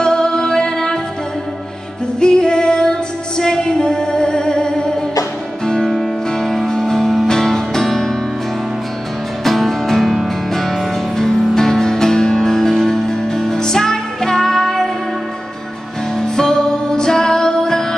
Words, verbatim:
And after for the entertainment, tired eyes fold out.